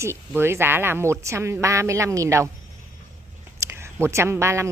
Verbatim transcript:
chị với giá là một trăm ba mươi lăm nghìn đồng. một trăm ba mươi lăm